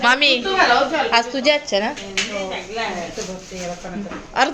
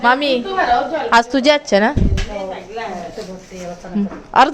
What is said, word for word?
मामी आज तुझी अच्छा ना.